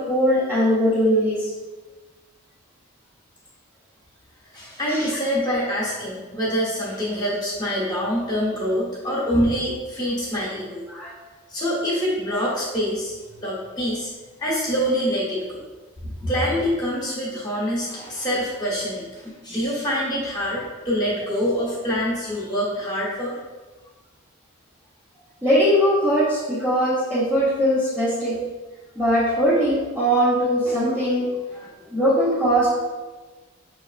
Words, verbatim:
Core algorithm is I decide by asking whether something helps my long term growth or only feeds my ego. So if it blocks space, block peace, I slowly let it go. Clarity comes with honest self questioning. Do you find it hard to let go of plans you worked hard for? Letting go hurts because effort feels wasted, but holding on to something broken costs